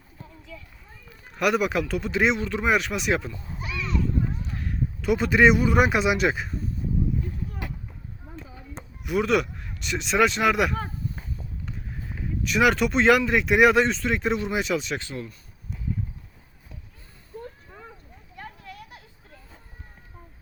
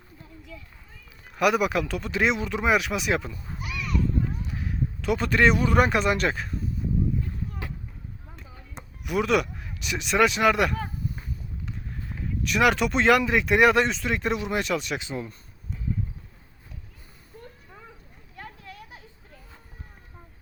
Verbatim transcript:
Bence. Hadi bakalım, topu direğe vurdurma yarışması yapın. Topu direğe vurduran kazanacak. Vurdu. Sıra Çınar'da. Çınar, topu yan direklere ya da üst direklere vurmaya çalışacaksın oğlum.